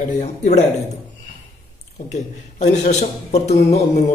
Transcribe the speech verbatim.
Add ചെയ്യാം, ഇവിടെ add ചെയ്തു. ഓക്കെ, അതിനുശേഷം പുറത്തു നിന്ന് ഒന്നും